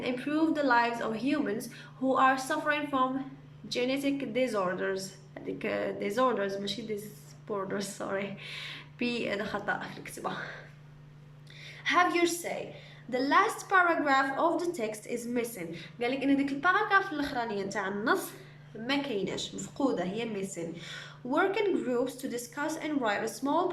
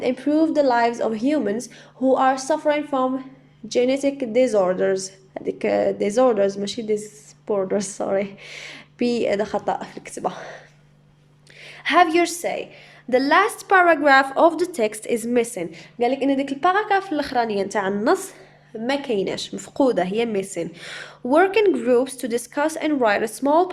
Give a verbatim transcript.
improve the lives of humans who are suffering from genetic disorders. هذيك disorders ماشي disorders sorry بي هذا خطأ في الكتابة. Have your say. The last paragraph of the text is missing. قال لك ان ديك الباراجراف الاخرانيه نتاع النص ما كايناش، مفقوده، هي missing. Working groups to discuss and write a small